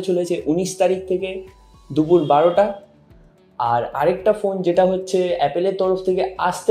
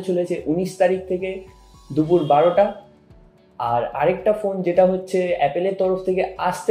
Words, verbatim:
চলেছে উনিশ তারিখ থেকে দুপুর বারোটা। আর আরেকটা ফোন যেটা হচ্ছে অ্যাপেলের তরফ থেকে আসতে